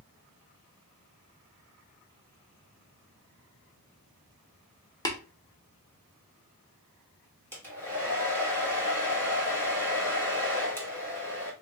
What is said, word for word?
(no speech)